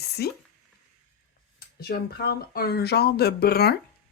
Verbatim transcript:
ici. Je vais me prendre un genre de brun